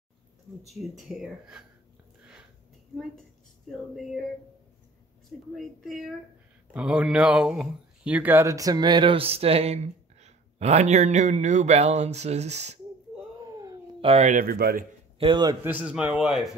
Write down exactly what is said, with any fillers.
Don't you dare. Damn it, it's still there. It's like right there. Oh no, you got a tomato stain on your new New Balances. All right, everybody. Hey, look, this is my wife.